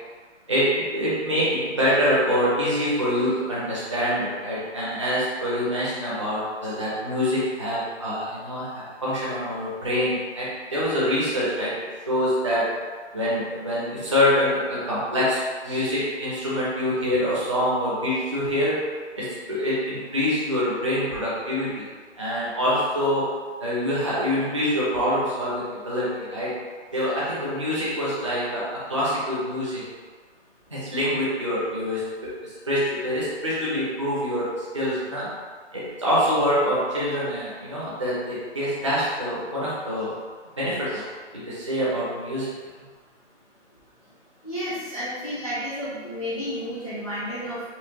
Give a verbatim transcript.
it it make it better or easy for you to understand it, right? And as per you mentioned about uh, that music have uh, you know have function on our brain, right? There was a research, right? It shows that when when certain uh, complex music instrument you hear or song or beats you hear, it's it increase your brain productivity. And also uh, you have you increase your problem solving ability, right? There, were- I think the music was like a, a classical music. It's linked with your your sp- spiritual uh, spiritually improve your skills, you know. It's also work on children, and you know that it, yes, that's the one of the benefits you could say about music, you know. Yes, I feel that is a very huge advantage of